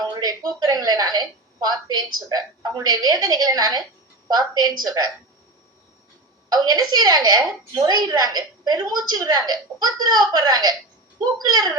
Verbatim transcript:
அவங்களுடைய கூக்குறங்களை நானு பார்த்தேன்னு சொல்றாரு. அவங்களுடைய வேதனைகளை நானு பார்த்தேன்னு சொல்றாரு. அவங்க என்ன செய்யறாங்க? முறையிடுறாங்க, பெருமூச்சு விடுறாங்க, உபத்திரவப்படுறாங்க, கூக்குல